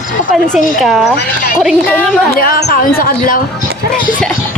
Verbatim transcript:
Papansin ka? Kuring ko naman. Hindi ka kakaon sa kadlaw.